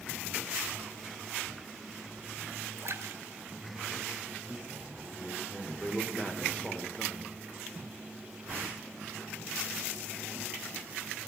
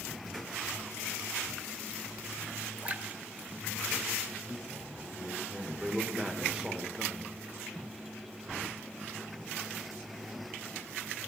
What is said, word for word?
They look at that and fall down.